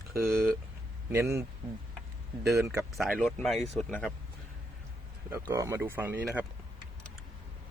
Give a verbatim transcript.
คือเน้นเดินกับสายรถมากที่สุดนะครับแล้วก็มาดูฝั่งนี้นะครับ